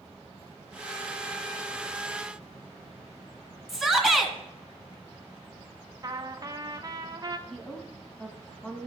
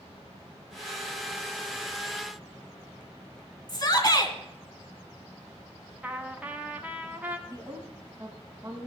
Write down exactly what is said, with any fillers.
Stop it!